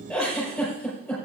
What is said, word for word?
(no speech)